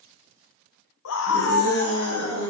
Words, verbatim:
(no speech)